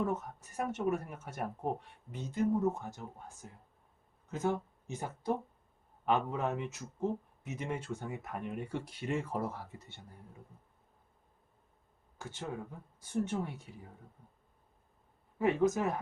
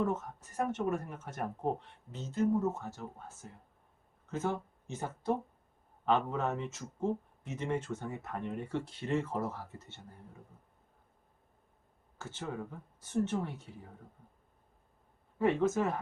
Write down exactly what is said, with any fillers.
세상적으로 생각하지 않고 믿음으로 가져왔어요. 그래서 이삭도 아브라함이 죽고 믿음의 조상의 반열에 그 길을 걸어가게 되잖아요, 여러분. 그쵸, 여러분? 순종의 길이요, 여러분. 그러니까 이것을